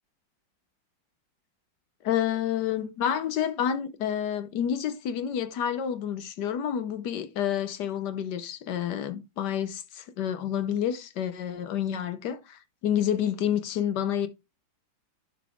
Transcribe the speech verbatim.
Eee, bence ben, eee, İngilizce C V'nin yeterli olduğunu düşünüyorum ama bu bir eee, şey olabilir, eee, biased eee, olabilir, eee, ön yargı. İngilizce bildiğim için bana